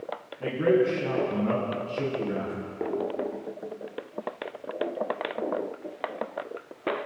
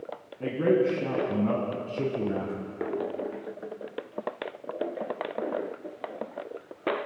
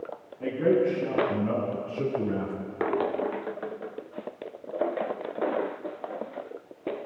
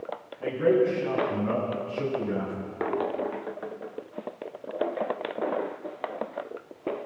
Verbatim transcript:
A great shout went up that shook the raft.